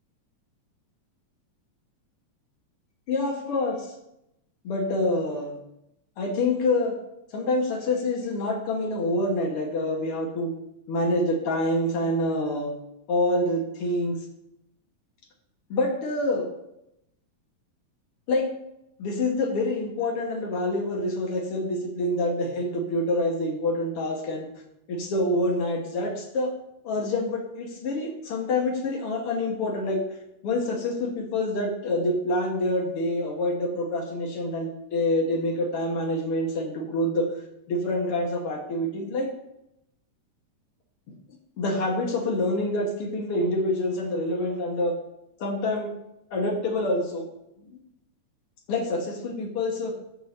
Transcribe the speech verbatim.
Yeah, of course. But uh, I think uh, sometimes success is not coming overnight. Like uh, we have to manage the times and uh, all the things. But uh, like this is the very important and valuable resource like self-discipline that the help to prioritize the important task, and it's the overnight that's the urgent, but it's very sometimes it's very un- unimportant. Like one successful people that uh, they plan their day, avoid the procrastination, and they, they make a time management and to grow the different kinds of activities. Like the habits of a learning that's keeping the individuals and the relevant and the sometimes adaptable also. Like successful people